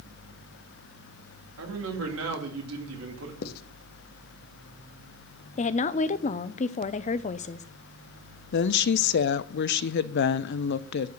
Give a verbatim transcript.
I remember now that you didn't even put it. They had not waited long before they heard voices. Then she sat where she had been and looked at